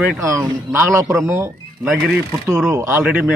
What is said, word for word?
నాగలాపురము, Nagari, Puttur already